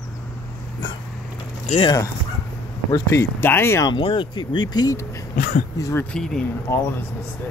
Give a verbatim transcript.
Yeah. Where's Pete? Damn, where's Pete? Repeat? He's repeating all of his mistakes.